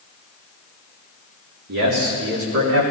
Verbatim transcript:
Yes, he is for